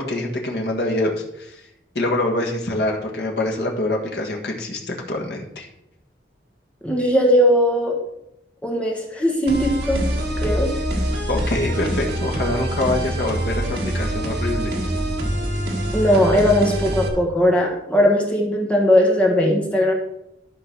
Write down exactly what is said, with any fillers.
porque hay gente que me manda videos y luego lo vuelvo a desinstalar porque me parece la peor aplicación que existe actualmente. Yo ya llevo un mes sin TikTok, creo. Ok, perfecto. Ojalá nunca vayas a volver a esa aplicación horrible. No, ahí vamos poco a poco. Ahora, ahora me estoy intentando deshacer de Instagram.